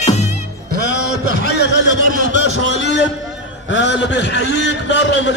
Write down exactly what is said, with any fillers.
تحيه غاليه برضه للباشا وليد اللي بيحييك مره من